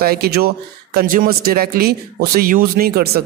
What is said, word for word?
है कि जो कंज्यूमर्स डायरेक्टली उसे यूज़ नहीं कर सकते।